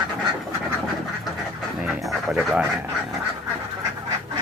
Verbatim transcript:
นี่เอาไปเรียบร้อยนะ